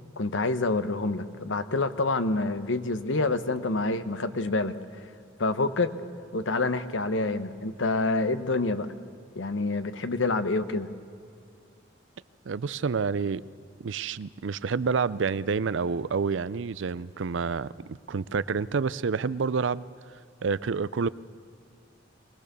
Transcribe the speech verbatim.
كنت عايز اوريهم لك، بعت لك طبعا فيديوز ليها بس انت ما ايه ما خدتش بالك. ففكك وتعالى نحكي عليها هنا. انت ايه الدنيا بقى؟ يعني بتحب تلعب ايه وكده؟ بص انا يعني مش مش بحب العب يعني دايما او او يعني زي ممكن ما كنت فاكر انت، بس بحب برضه العب كول